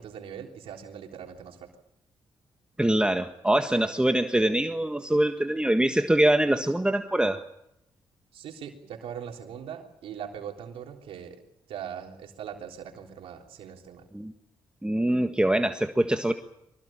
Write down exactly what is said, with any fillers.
de nivel y se va haciendo literalmente más fuerte. Claro. Oh, suena súper entretenido, súper entretenido. Y me dices tú que van en la segunda temporada. Sí, sí, ya acabaron la segunda y la pegó tan duro que ya está la tercera confirmada, si no estoy mal. Mm, qué buena, se escucha sobre